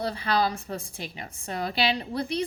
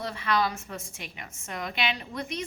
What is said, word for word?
of how I'm supposed to take notes. So again, with these